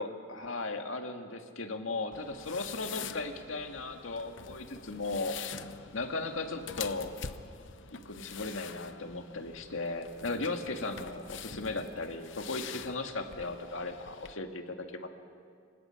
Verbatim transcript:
はい、あるんですけども、ただそろそろどっか行きたいなと思いつつも、なかなかちょっと一個に絞れないなって思ったりして、なんか涼介さんのおすすめだったり、ここ行って楽しかったよとかあれば教えていただけますか？